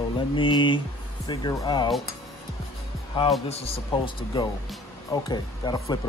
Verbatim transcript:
So let me figure out how this is supposed to go. Okay, gotta flip it